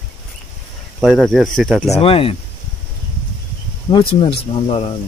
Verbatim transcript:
الطايله ديال السيتات العام زوين مثمر سبحان الله العظيم.